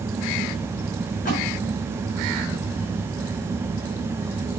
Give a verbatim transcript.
(no speech)